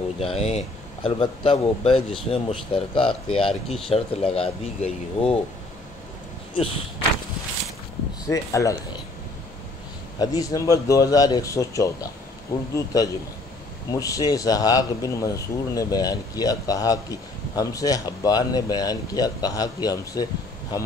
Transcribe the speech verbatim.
हो जाएं, अलबत्ता वो बै जिसमें मुश्तरका अख्तियार की शर्त लगा दी गई हो उससे अलग है। हदीस नंबर दो हज़ार एक सौ चौदह उर्दू तर्जुमा। मुझसे इसहाक बिन मंसूर ने बयान किया कहा कि हमसे हब्बान ने बयान किया कहा कि हमसे